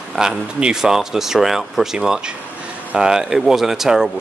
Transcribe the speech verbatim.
and new fasteners throughout pretty much. Uh, it wasn't a terrible